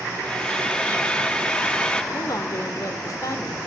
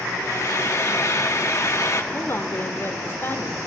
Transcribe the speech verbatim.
no longer worth the study.